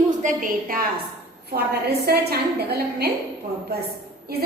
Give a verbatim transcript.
use the data for the research and development purpose.